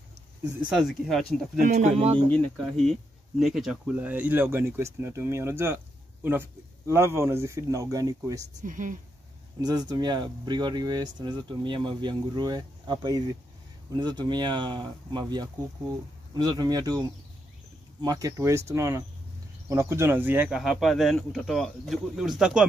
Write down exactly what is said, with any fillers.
Sasa zikihatch nitakuja nichukue nyingine kaa hii niweke chakula ile organic waste natumia. Unajua una lava unazifeed na organic waste. Mhm. Mm unaweza tumia brewery waste, unaweza tumia mavi ya nguruwe hapa hivi. Unaweza tumia mavi ya kuku, unaweza tumia tu market waste unaona. Unakuja unaziweka hapa then utatoa zitakuwa